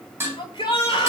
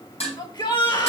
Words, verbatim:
Oh God!